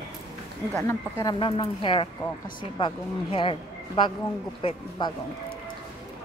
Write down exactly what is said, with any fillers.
Ang gaan ng pakiramdam ng hair ko kasi bagong hair, bagong gupit, bagong